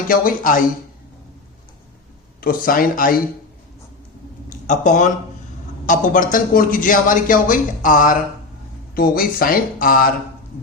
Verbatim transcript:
क्या हो गई आई, तो साइन आई अपॉन अपवर्तन कोण की जगह हमारी क्या हो गई आर, तो हो गई साइन आर